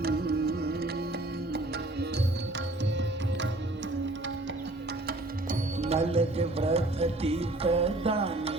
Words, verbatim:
मलक व्रत तीत दानी